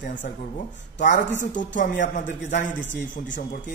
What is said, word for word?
Answer করব। তো আরো কিছু তথ্য আমি আপনাদেরকে জানিয়ে দিচ্ছি এই ফোনটি সম্পর্কে।